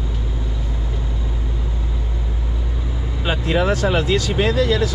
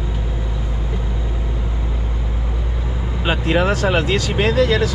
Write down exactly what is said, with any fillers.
La tirada es a las diez y media, ya les